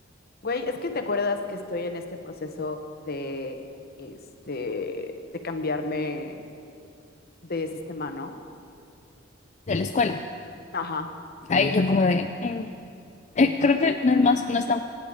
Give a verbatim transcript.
Güey, es que te acuerdas que estoy en este proceso de, este, de cambiarme de sistema, ¿no? De la escuela. Ajá. Ahí yo como de... eh, eh, creo que no es más, no es tan